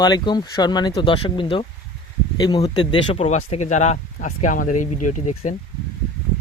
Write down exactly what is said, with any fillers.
আসসালামু আলাইকুম সম্মানিত দর্শকবৃন্দ, এই মুহূর্তে দেশ ও প্রবাস থেকে যারা আজকে আমাদের এই ভিডিওটি দেখছেন,